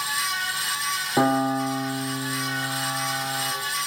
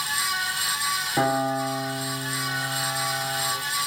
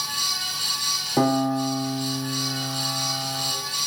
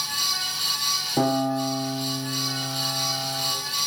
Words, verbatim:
(no speech)